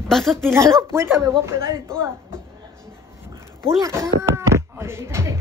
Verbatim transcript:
Vas a tirar la puerta, me voy a pegar en todas. Por la cara.